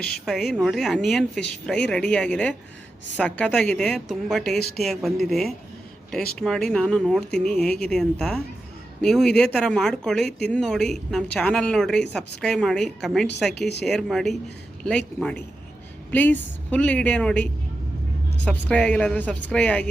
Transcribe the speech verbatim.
Fish fry ನೋಡಿರಿ, onion fish fry ರೆಡಿಯಾಗಿದೆ. ಸಖತ್ತಾಗಿದೆ, ತುಂಬ ಟೇಸ್ಟಿಯಾಗಿ ಬಂದಿದೆ. ಟೇಸ್ಟ್ ಮಾಡಿ ನಾನು ನೋಡ್ತೀನಿ ಹೇಗಿದೆ ಅಂತ. ನೀವು ಇದೇ ಥರ ಮಾಡ್ಕೊಳ್ಳಿ, ತಿಂದು ನೋಡಿ. ನಮ್ಮ ಚಾನಲ್ ನೋಡಿರಿ, ಸಬ್ಸ್ಕ್ರೈಬ್ ಮಾಡಿ, ಕಮೆಂಟ್ಸ್ ಹಾಕಿ, ಶೇರ್ ಮಾಡಿ, ಲೈಕ್ ಮಾಡಿ. ಪ್ಲೀಸ್ ಫುಲ್ ವಿಡಿಯೋ ನೋಡಿ. ಸಬ್ಸ್ಕ್ರೈಬ್ ಆಗಿಲ್ಲ ಅಂದರೆ ಸಬ್ಸ್ಕ್ರೈಬ್ ಆಗಿ.